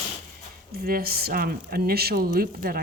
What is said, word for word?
this um, initial loop that I